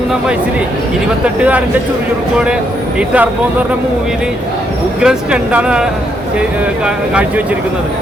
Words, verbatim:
മൂന്നാം വയസ്സിൽ ഇരുപത്തെട്ടുകാരൻ്റെ ചുറുചുറുക്കോടെ ഈ ടർബോ എന്ന് പറഞ്ഞ മൂവിയിൽ ഉഗ്രൻ സ്റ്റണ്ടാണ് കാഴ്ചവെച്ചിരിക്കുന്നത്.